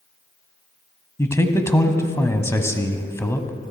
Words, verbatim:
You take the tone of defiance, I see, Philip.